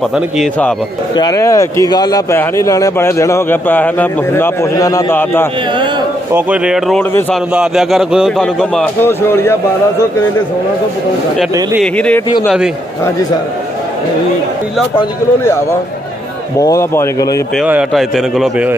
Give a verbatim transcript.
पता नहीं की हिसाब कह रहे की गल है पैसा नहीं लेने बड़े दिन हो गए पैसे ना ना पुछना ना दादा और कोई रेट रोड भी सानू दस दिया कर सानू को मार बारह सौ करेले सोलह सौ डेली यही रेट ही होंदा सी। हाँ जी सर पीला पाँच किलो लिया वा बहुत पाँच किलो पे होया ढाई तीन किलो पे होया।